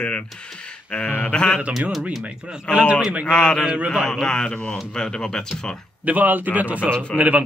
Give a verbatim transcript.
serien. Uh, ah, det här... De gör en remake på den. Ja, eller inte remake, men ja, den, revival. Ja, nej, det var, det var bättre för. Det var alltid ja, bättre, var bättre för, för, men det var